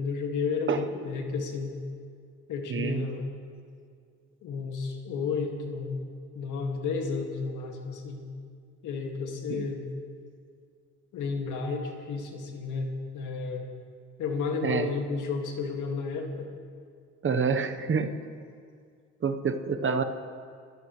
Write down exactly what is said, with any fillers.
Eu joguei, eu era muito moleque, assim. Eu Sim. tinha uns oito, nove, dez anos no máximo, assim. E aí, pra você lembrar é difícil, assim, né? É, eu mal lembrava de É, alguns jogos que eu jogava na época. aham. Pô, Eu, eu tava